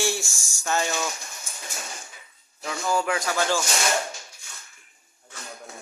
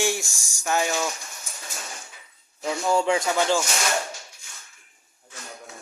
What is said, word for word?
Guys, tayo turnover Sabado.